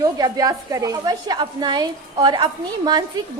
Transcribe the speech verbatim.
योग अभ्यास करें, अवश्य अपनाएं और अपनी मानसिक